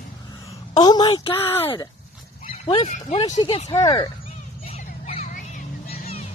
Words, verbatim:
Oh my God! What if, what if she gets hurt?